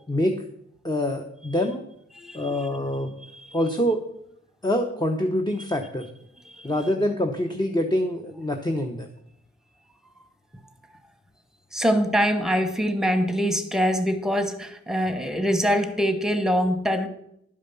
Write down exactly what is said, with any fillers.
make uh, them uh, also a contributing factor rather than completely getting nothing in them. Sometime I feel mentally stressed because uh, result take a long term